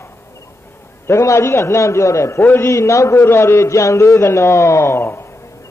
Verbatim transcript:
တက္ကမကြီးကလှမ်းပြောတယ်ဖိုးကြီးနောက်ကိုတော်တွေကြံသေးသနော်